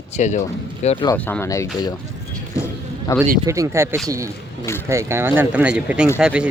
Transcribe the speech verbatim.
છે જો કેટલો સામાન આવી ગયો. આ બધી ફિટિંગ થાય પછી થાય કાંઈ વાંધો નહીં. તમને જે ફિટિંગ થાય પછી